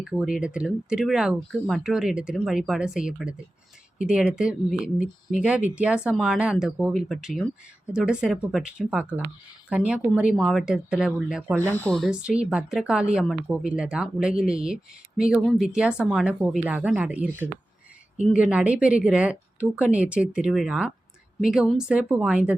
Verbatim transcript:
ஒரு இடத்திலும் திருவிழாவுக்கு மற்றொரு இடத்திலும் வழிபாடு செய்யப்படுது. இதையடுத்து மிக வித்தியாசமான அந்த கோவில் பற்றியும் அதோட சிறப்பு பற்றியும் பார்க்கலாம். கன்னியாகுமரி மாவட்டத்தில் உள்ள கொல்லங்கோடு ஸ்ரீ பத்ரகாளி அம்மன் கோவிலில் தான் உலகிலேயே மிகவும் வித்தியாசமான கோவிலாக நட இருக்குது. இங்கு நடைபெறுகிற தூக்க நேர்ச்சை திருவிழா மிகவும் சிறப்பு வாய்ந்தது.